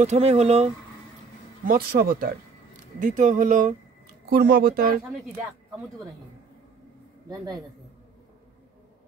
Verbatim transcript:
প্রথমে হলো মৎস্য অবতার, দ্বিতীয় হলো কুর্ম অবতার,